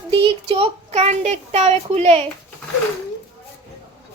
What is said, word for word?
দিক চোখ কান দেখতে হবে খুলে।